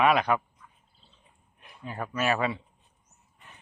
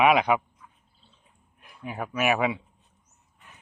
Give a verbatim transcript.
มาแล้วครับนี่ครับแม่เพิ่น